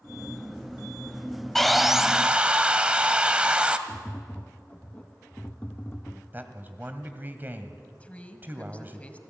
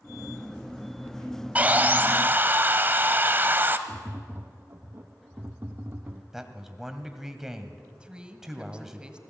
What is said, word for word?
That was one degree gained. Three. Two hours.